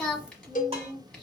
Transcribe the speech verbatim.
(no speech)